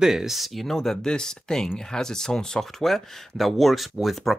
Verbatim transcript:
this, you know that this thing has its own software that works with